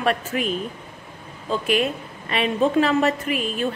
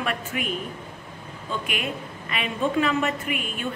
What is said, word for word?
number three. Okay, and book number three you